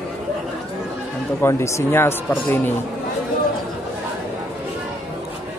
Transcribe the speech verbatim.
Untuk kondisinya seperti ini.